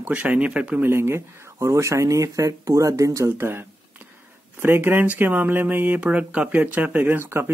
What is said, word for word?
आपको shiny effect भी मिलेंगे और वो शाइनी इफेक्ट पूरा दिन चलता है। फ्रेग्रेंस के मामले में ये प्रोडक्ट काफी अच्छा है, फ्रेग्रेंस काफी